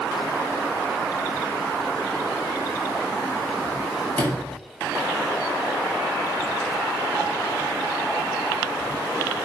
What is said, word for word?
(no speech)